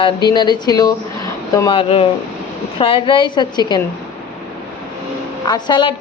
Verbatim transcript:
আর ডিনারে ছিল তোমার ফ্রাইড রাইস আর চিকেন আর স্যালাড